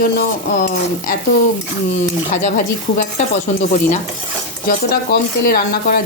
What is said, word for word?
জন্য এত ভাজাভাজি খুব একটা পছন্দ করি না, যতটা কম তেলে রান্না করা